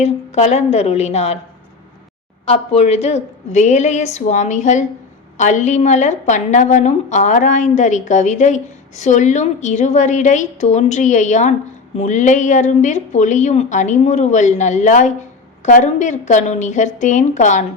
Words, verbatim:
கலந்தருளினார். அப்பொழுது வேலைய சுவாமிகள் அல்லிமலர் பன்னவனும் ஆராய்ந்தறி கவிதை சொல்லும் இருவரிடை தோன்றிய யான் முல்லை அரும்பிற் பொலியும் அணிமுறுவல் நல்லாய் கரும்பிற்கணு நிகர்த்தேன் கான்.